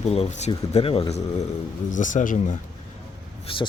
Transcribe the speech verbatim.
Було в цих деревах засаджено все